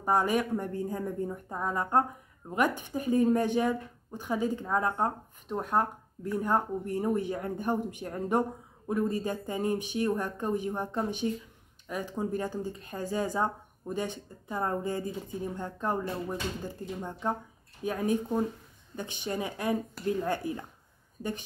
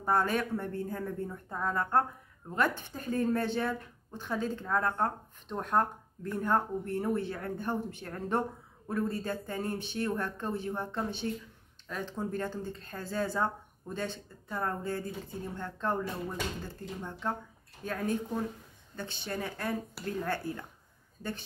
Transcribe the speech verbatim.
طليق ما بينها ما بينه حتى علاقه، بغات تفتح ليه المجال وتخلي ديك العلاقه مفتوحه بينها وبينه، ويجي عندها وتمشي عنده والوليدات الثاني يمشي وهكا ويجيو هكا، ماشي تكون بيناتهم ديك الحزازه وداش ترى ولادي درتي لهم هكا ولا هو يقول درتي لهم هكا، يعني يكون داك الشنآن بين العائله. داك